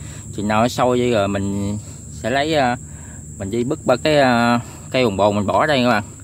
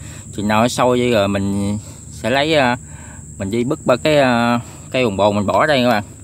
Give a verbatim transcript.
chừng nào nó sôi vậy rồi mình sẽ lấy mình đi bứt ba cái cây bồn bồn mình bỏ ở đây các bạn.